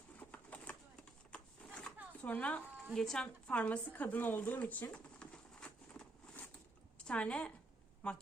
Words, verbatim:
Sonra geçen farmasi kadını olduğum için bir tane